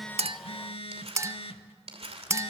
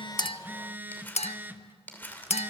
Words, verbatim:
(no speech)